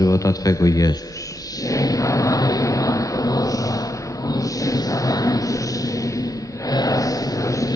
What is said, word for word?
żywota Twego jest. Święta Maryjo, Matko Boża, módl się za nami grzesznymi, teraz i w godzinę